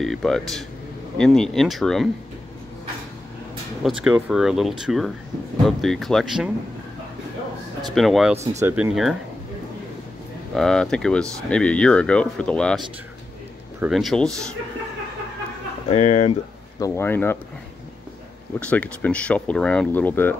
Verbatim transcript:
But in the interim, let's go for a little tour of the collection. It's been a while since I've been here. Uh, I think it was maybe a year ago for the last provincials. And the lineup looks like it's been shuffled around a little bit.